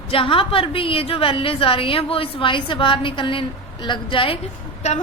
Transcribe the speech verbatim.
जहां पर भी ये जो वैल्यूज आ रही हैं वो इस y से बाहर निकलने लग जाए तब